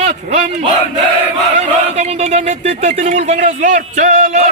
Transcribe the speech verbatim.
নেতৃত্বে তৃণমূল কংগ্রেস লড়ছে।